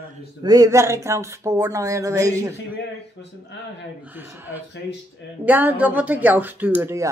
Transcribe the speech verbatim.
weer werk aan het spoor, nou ja, dat weet je. Nee, geen werk, het was een aanrijding tussen Uitgeest en... Ja, dat wat ik jou stuurde, ja.